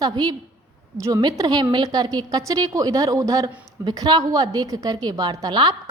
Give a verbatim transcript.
तभी जो मित्र हैं मिल कर के कचरे को इधर उधर बिखरा हुआ देख करके वार्तालाप